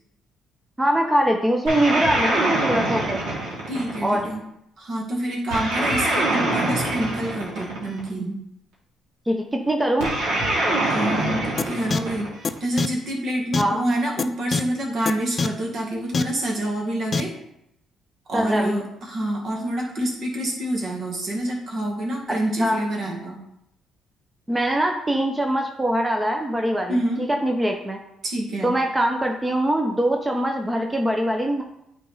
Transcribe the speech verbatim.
हाँ मैं खा लेती हूँ, उसमें नींबू डाल देना मुझे थोड़ा सा ऊपर से। ठीक है ठीक और है। हाँ तो फिर एक काम करो, इसके ऊपर ना स्प्रिंकल कर दो नमकीन। ठीक है, कितनी करूँ? अ, कितनी करोगे? जैसे जितनी प्लेट में वो हाँ। है ना, ऊपर से मतलब गार्निश कर दो ताकि वो थोड़ा सजा हुआ भी लगे। और सब्जा भी। हाँ, और थोड़ा क्रिस्पी क्रिस्पी हो जाएगा उससे ना, जब खाओगे ना क्रंची अच्छा, फ्लेवर आएगा। मैंने ना तीन चम्मच पोहा डाला है, बड़ी वाली, हम्म। ठीक है, अपनी प्लेट में। ठीक है। तो मैं एक काम करती हूँ, दो चम्मच भर के बड़ी वाली